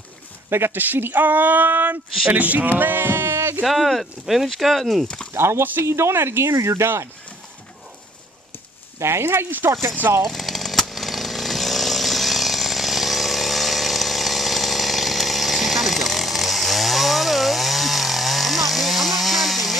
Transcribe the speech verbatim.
They got the shitty arm shitty and the shitty arm. leg. Cut. Finish cutting. I don't want to see you doing that again or you're done. That ain't how you start that saw. I'm not, I'm not trying to be